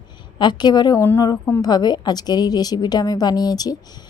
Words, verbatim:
একেবারে অন্যরকমভাবে আজকের এই রেসিপিটা আমি বানিয়েছি।